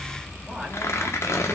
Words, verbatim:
(no speech)